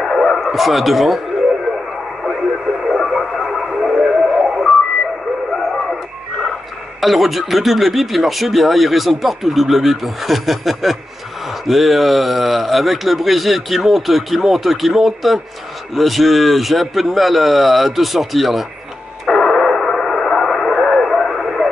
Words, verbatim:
Enfin, devant. Alors, le double bip, il marche bien, il résonne partout, le double bip. Mais euh, avec le Brésil qui monte, qui monte, qui monte, là, j'ai un peu de mal à, à te sortir, là.